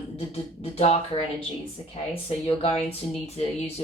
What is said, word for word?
the, the, the darker energies, okay? So you're going to need to use your